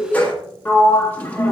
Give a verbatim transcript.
(no speech)